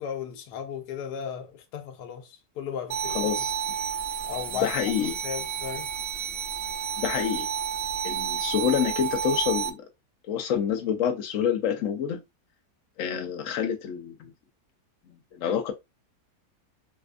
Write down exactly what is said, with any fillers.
بقى واصحابه وكده ده اختفى خلاص، كله بقى بالتليفون خلاص. او ده بعت على حقيقي. الواتساب، فاهم؟ ده حقيقي. السهولة انك انت توصل توصل الناس ببعض، السهولة اللي بقت موجودة آه، خلت ال- العلاقة